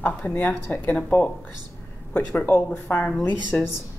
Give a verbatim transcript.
up in the attic in a box, which were all the farm leases